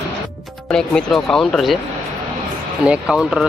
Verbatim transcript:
એક મિત્રો કાઉન્ટર છે અને એક કાઉન્ટર